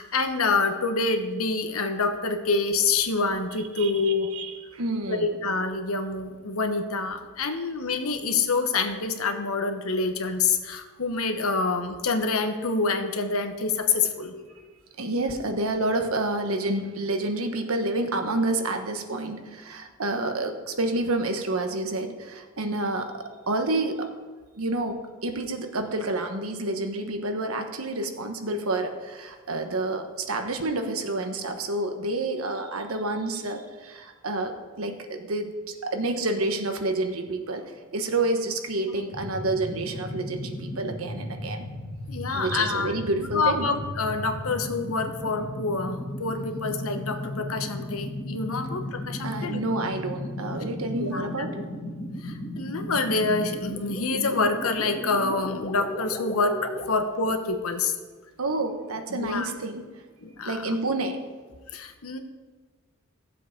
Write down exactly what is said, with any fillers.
And uh, today, D, uh, doctor K, Shivan, Ritu, Hmm. Sarita, Yamu, Vanita, and many ISRO scientists are modern legends who made um, Chandrayaan two and Chandrayaan three successful. Yes, uh, there are a lot of uh, legend legendary people living among us at this point, uh, especially from ISRO, as you said, and uh, all the uh, you know A P J Abdul Kalam. These legendary people were actually responsible for uh, the establishment of ISRO and stuff. So they uh, are the ones. Uh, uh, like the next generation of legendary people. ISRO is just creating another generation of legendary people again and again, Yeah, which is a uh, very you beautiful know about thing. uh, doctors who work for poor poor peoples like doctor Prakash Amte. You know about Prakash Uh, Amte? no, I don't. Uh, will you tell me more Yeah, about it? that. No, they- he is a worker like uh, doctors who work for poor peoples. Oh, that's a Yeah. nice thing. Like in Uh, Pune.